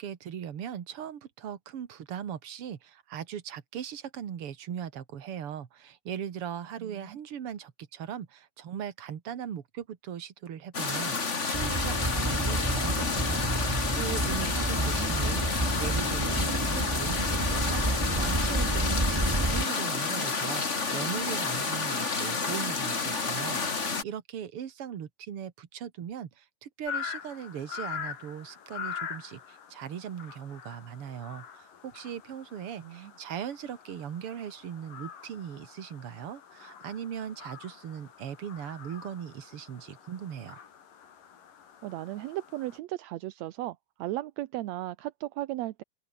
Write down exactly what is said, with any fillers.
쉽게 들이려면 처음부터 큰 부담 없이 아주 작게 시작하는 게 중요하다고 해요. 예를 들어 하루에 한 줄만 적기처럼 정말 간단한 목표부터 시도를 해보면 심리적 부담도 덜하고요. 또 눈에 띄는 모습을 내비게이션 노트북에다 캡처해두는 기능도 연결해서 메모를 남기는 것도 도움이 될 수 있어요. 이렇게 일상 루틴에 붙여두면 특별히 시간을 내지 않아도 습관이 조금씩 자리 잡는 경우가 많아요. 혹시 평소에 자연스럽게 연결할 수 있는 루틴이 있으신가요? 아니면 자주 쓰는 앱이나 물건이 있으신지 궁금해요. 어, 나는 핸드폰을 진짜 자주 써서 알람 끌 때나 카톡 확인할 때